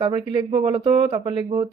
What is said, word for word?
তারপরে কি লিখবো বলো তো? তারপর লিখবো